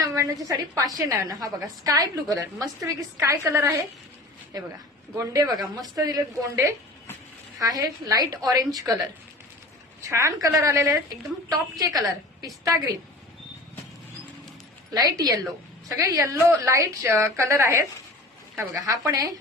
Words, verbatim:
नव्याण्णवची साडी पाचशे नव्याण्णव. हा बघा स्काय ब्लू कलर, मस्तपैकी स्काय कलर आहे. हे बघा गोंडे बघा मस्त दिलेत गोंडे. हा आहे लाईट ऑरेंज कलर, छान कलर आलेले आहेत एकदम टॉपचे कलर. पिस्ता ग्रीन, लाईट येल्लो, सगळे येल्लो लाईट कलर आहेत. हा बघा हा पण आहे